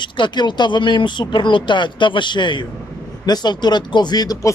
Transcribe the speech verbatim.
que aquilo estava mesmo super lotado, estava cheio. Nessa altura de Covid, depois